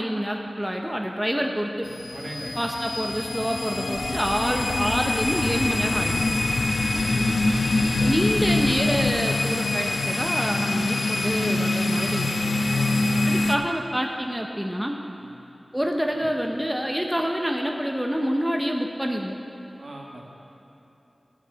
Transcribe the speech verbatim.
Kilometre ஆகிடும். அது driver பொறுத்து ஃபாஸ்ட்டாக போகிறது ஸ்லோவாக போகிறத பொறுத்து ஆறு ஆறுலேருந்து ஏழு மணி நேரம் ஆகிடும். நீண்ட நேர தூர பயணத்தை தான் நம்ம மேற்கொண்டு வர்ற மாதிரி. அதுக்காக பார்த்தீங்க அப்படின்னா ஒரு தடவை வந்து இதுக்காகவே நாங்கள் என்ன பண்ணிடுவோம்னா முன்னாடியே புக் பண்ணிடுவோம்.